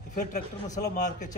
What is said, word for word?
फिर ट्रैक्टर मसला मार के